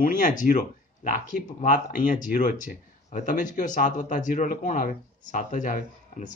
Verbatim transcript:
ગુણ્યા જીરો એટલે આખી વાત અહીંયા જીરો જ છે। હવે તમે જ કહો સાત વત્તા જીરો એટલે કોણ આવે? સાત જ આવે। અને